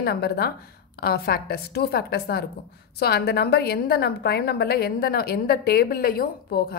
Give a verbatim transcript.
Number தான் factors, two factors தான் இருக்கும். ஸோ அந்த நம்பர் எந்த நம் ப்ரைம் நம்பரில் எந்த ந எந்த டேபிள்லையும் போகாது.